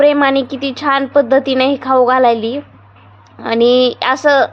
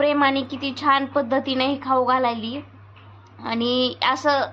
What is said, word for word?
प्रेमाने किती छान पद्धतीने हे खाऊ घालायली. आणि असं